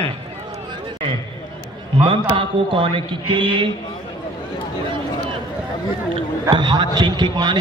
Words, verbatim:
ममता को corner kick के लिए हाथ चेन किक मारने